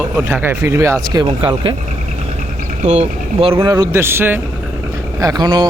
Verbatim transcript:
ঢাকায় ফিরবে আজকে এবং কালকে। তো বরগুনার উদ্দেশ্যে এখনও